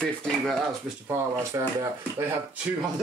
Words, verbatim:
fifty, but as Mister Parwell's found out, they have two hundred